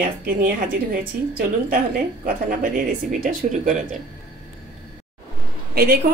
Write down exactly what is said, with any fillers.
আজকে নিয়ে হাজির হয়েছি। চলুন তাহলে কথা না বাড়িয়ে রেসিপিটা শুরু করা যাক। এই দেখুন